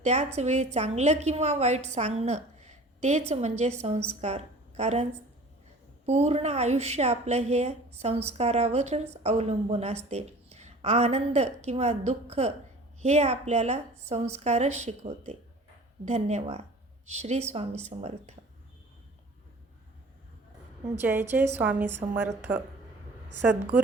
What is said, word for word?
त्याच वेळी चांगलं किंवा वाईट सांगणं तेच म्हणजे संस्कार. कारण पूर्ण आयुष्य आपलं हे संस्कारावरच अवलंबून असते. आनंद किंवा दुःख हे आपल्याला संस्कारच शिकवते. धन्यवाद. श्री स्वामी समर्थ. जय जय स्वामी समर्थ. सद्गुरू